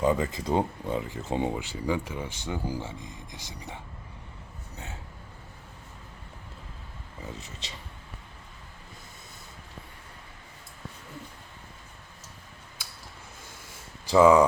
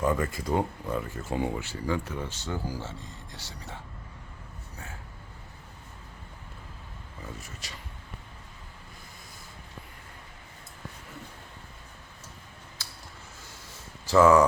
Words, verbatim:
바베큐도 이렇게 구워 먹을 수 있는 테라스 공간이 있습니다. 네. 아주 좋죠. 자.